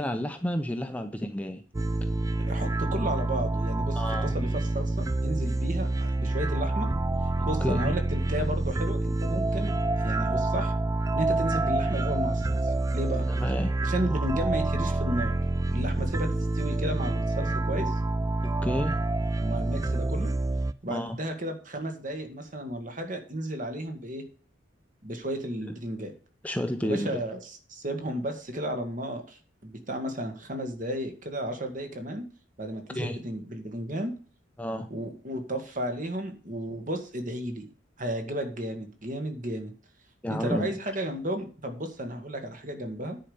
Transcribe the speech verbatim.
على اللحمة مش اللحمة على البتنجان. حط كله على بعضه يعني، بص آه. البصل اللي فيها الصلصة انزل بيها بشوية اللحمة. بص اوكي انا هقول لك تركايه برضه حلوه، انت ممكن يعني والصح ان انت تنزل باللحمه الاول مع الصلصه. ليه بقى؟ تمام. عشان البتنجان ما يتهريش في النار، اللحمه تسيبها تستوي كده مع الصلصه كويس اوكي مع الميكس ده كله. اه بعدها كده بخمس دقايق مثلا ولا حاجه انزل عليهم بايه؟ بشويه البتنجان. شوية البتنجان باشا سيبهم بس كده على النار بتاع مثلا خمس دقايق كده عشر دقايق كمان بعد ما تنزل اوكي بالبتنج- بالبتنجان اه و- وطف عليهم. وبص ادعي لي هيعجبك جامد جامد جامد. يا انت لو عم عايز حاجه جنبهم، طب بص انا هقول لك على حاجه جنبها